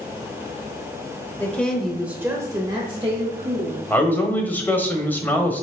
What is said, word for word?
The candy was just in that state of cool. I was only discussing Miss Malice